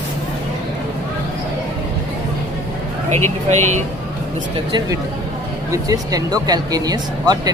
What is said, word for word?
Identify the structure with, which is tendocalcaneus or